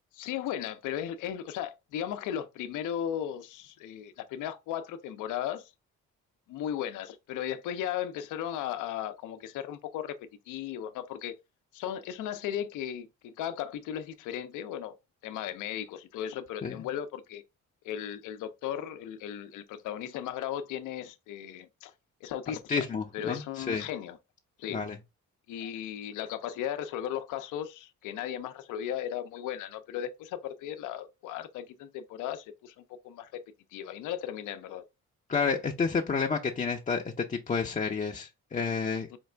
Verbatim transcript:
Sí es buena, pero es, es- o sea, digamos que los primeros, eh, las primeras cuatro temporadas, muy buenas, pero después ya empezaron a, a como que ser un poco repetitivos, ¿no? Porque son, es una serie que, que cada capítulo es diferente, bueno, tema de médicos y todo eso, pero te Sí, envuelve porque el, el doctor, el, el- el protagonista, el más bravo, tiene este, es autista, autismo, pero es ¿no? un Sí, genio, sí. vale. Y la capacidad de resolver los casos que nadie más resolvía era muy buena, ¿no? Pero después a partir de la cuarta, quinta temporada se puso un poco más repetitiva y no la terminé en verdad. Claro, este es el problema que tiene esta- este tipo de series. Eh,